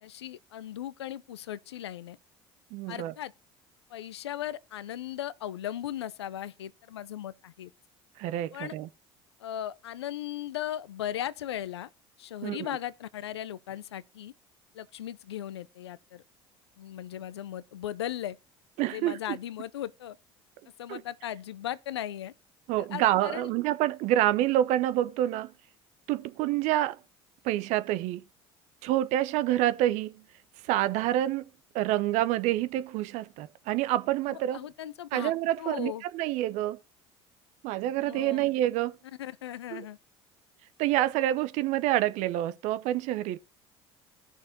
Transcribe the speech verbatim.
अशी अंधूक आणि पुसटची लाईन आहे. बरं. अर्थात पैशावर आनंद अवलंबून नसावा हे तर माझं मत आहेच. खरंय, पण खरंय. अ, आनंद बऱ्याच वेळेला शहरी हं. भागात राहणाऱ्या लोकांसाठी लक्ष्मीच घेऊन येते या तर म्हणजे माझं मत बदललंय. जे माझं आधी मत होतं, तसं मत आता अजिबात नाहीये. हो, अ, गाव कारण म्हणजे आपण ग्रामीण लोकांना बघतो ना, तुटपुंज्या पैशातही, छोट्याशा घरातही, साधारण रंगामध्येही ते खुश असतात आणि आपण हो, मात्र, अहो त्यांचं "माझ्या घरात भागतं ओ. फर्निचर नाहीये गं, माझ्या घरात हे हो. नाहीये गं." तर या सगळ्या गोष्टींमध्ये अडकलेलो असतो आपण शहरी